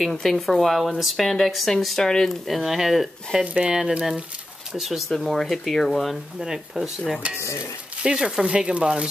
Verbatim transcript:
thing for a while when the spandex thing started, and I had a headband, and then this was the more hippier one that I posted there. Okay. These are from Higginbottoms.